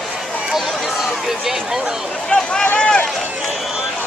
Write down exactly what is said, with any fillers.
Oh, look, this is a good game. Hold on.